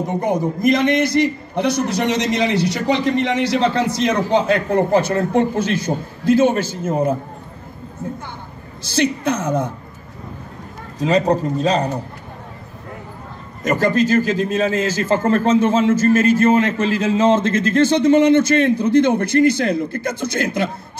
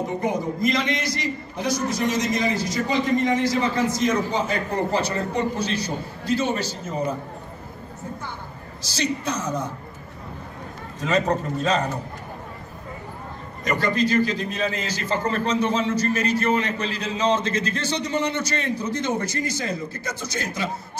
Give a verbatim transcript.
Godo, milanesi, adesso ho bisogno dei milanesi, c'è qualche milanese vacanziero qua? Eccolo qua, ce l'ho in pole position. Di dove, signora? Settala. Settala, che non è proprio Milano. E ho capito io che dei milanesi, fa come quando vanno giù in meridione quelli del nord che dicono io so di Milano centro, di dove? Cinisello, che cazzo c'entra?